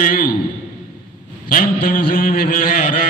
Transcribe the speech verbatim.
Sant Masood ਬਿਹਾਰਾ